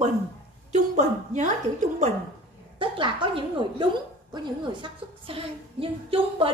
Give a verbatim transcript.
bình, trung bình, nhớ chữ trung bình. Tức là có những người đúng, có những người xác suất sai, nhưng trung bình